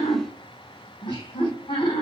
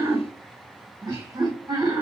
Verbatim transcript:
(no speech)